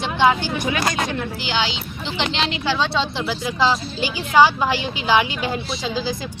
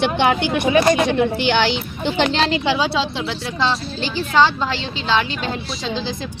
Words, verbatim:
जब कार्तिक कृष्ण की चतुर्थी आई तो कन्या ने करवा चौथ का व्रत रखा, लेकिन सात भाइयों की लाडली बहन को चंद्रोदय से